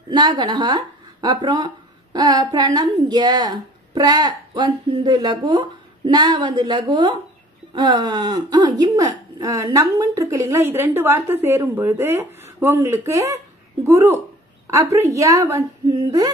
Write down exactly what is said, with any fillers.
நாகணஹ அப்புறம் பிரணம்ய பிர வந்து லகு ந வந்து லகு இம்ம நம்மன்னு இருக்கு இல்லைங்களா இது ரெண்டு வார்த்தை சேரும் பொழுது உங்களுக்கு குரு அப்புறம் ய வந்து